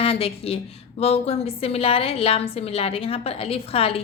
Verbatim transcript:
यहाँ देखिए वाऊ को हम किससे मिला रहे हैं, लाम से मिला रहे हैं। यहाँ पर अलिफ खाली